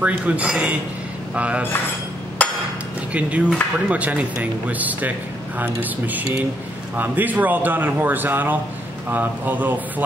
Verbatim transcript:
frequency. Uh, you can do pretty much anything with stick on this machine. Um, these were all done in horizontal, uh, although flat